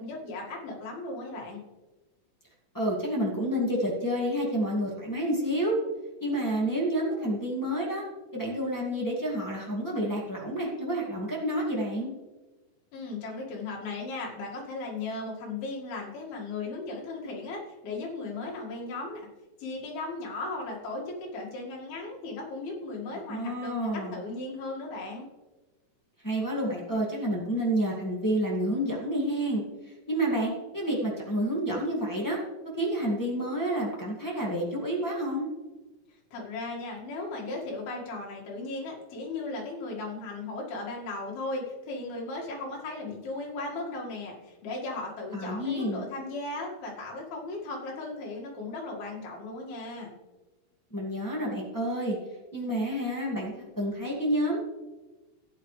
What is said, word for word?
giúp giảm áp lực lắm luôn á các bạn. Ừ, chắc là mình cũng nên chơi trò chơi đi ha, cho mọi người thoải mái một xíu. Nhưng mà nếu nhóm có thành viên mới đó, thì bạn thường làm gì để cho họ là không có bị lạc lõng nè trong cái hoạt động kết nối vậy bạn? Ừm, trong cái trường hợp này nha, bạn có thể là nhờ một thành viên làm cái mà người hướng dẫn thân thiện á, để giúp người mới làm quen nhóm nè. Chia cái nhóm nhỏ hoặc là tổ chức cái trò chơi ngắn ngắn thì nó cũng giúp người mới hòa nhập được một cách Ồ, tự nhiên hơn nữa bạn. hay quá luôn bạn ơi, chắc là mình cũng nên nhờ thành viên làm người hướng dẫn đi hen. Nhưng mà bạn, cái việc mà chọn người hướng dẫn như vậy đó, có khiến cho thành viên mới á là cảm thấy là bị chú ý quá không? Thật ra nha, nếu mà giới thiệu vai trò này tự nhiên á, chỉ như là cái người đồng hành hỗ trợ ban đầu thôi, thì người mới sẽ không có thấy là bị chú ý quá mức đâu nè. Để cho họ tự Ờ chọn cái mức hen. độ tham gia á, và tạo cái không khí thật là thân thiện nó cũng rất là quan trọng luôn á nha. Mình nhớ rồi bạn ơi, nhưng mà hả, bạn từng thấy cái nhóm